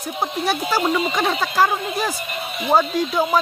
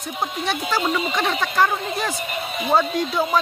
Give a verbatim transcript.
Sepertinya kita menemukan harta karun nih guys. Wadidaw.